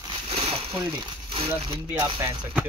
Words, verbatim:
full day, पूरा दिन भी आप पहन सकते